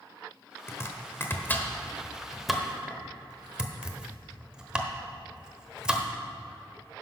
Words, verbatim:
(no speech)